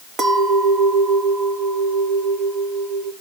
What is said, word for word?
(no speech)